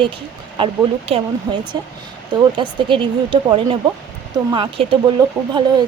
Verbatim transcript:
দেখি আর বলুক কেমন হয়েছে। তো ওর কাছ থেকে রিভিউটা পরে নেব। তো মা খেতে বললো খুব ভালো হয়েছে।